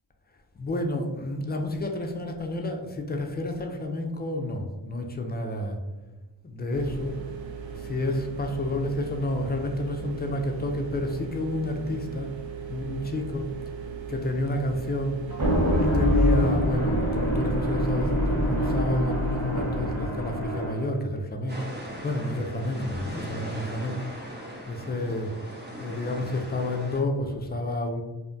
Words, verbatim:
Bueno, la música tradicional española, si te refieres al flamenco, no, no he hecho nada de eso. Si es paso dobles, eso no, realmente no es un tema que toque, pero sí que hubo un artista, un chico, que tenía una canción y tenía, bueno, como tú no sabes, usaba en algunos momentos la escala frigia mayor, que es el flamenco. Bueno, no es el flamenco, no es el flamenco. Ese, eh, digamos, si estaba en do, pues usaba un